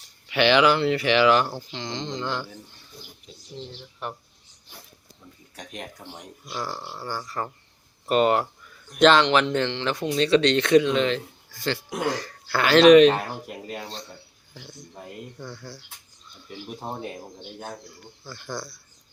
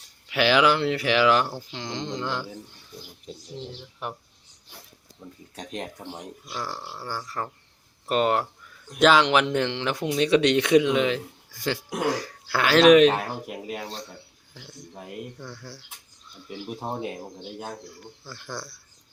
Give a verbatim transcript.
แผลแล้วมีแผลแล้วอืมนะนี่นะครับมันกระแทกทำไมอ่านะครับก็ย่างวันหนึ่งแล้วพรุ่งนี้ก็ดีขึ้นเลยหายเลยขายห้องแข็งแรงมาแบบไว้มันเป็นผู้เฒ่าเนี่ยมันก็ได้ย่างอยู่